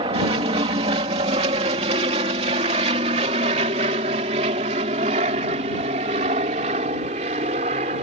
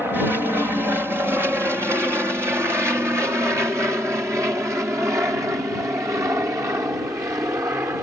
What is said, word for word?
(no speech)